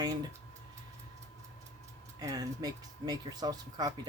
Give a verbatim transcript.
and make make yourself some coffee.